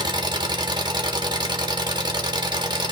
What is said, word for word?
(no speech)